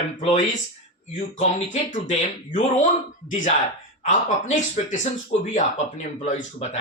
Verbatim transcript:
employees, you communicate to them your own desire. आप अपने expectations को भी आप अपने employees को बताएं.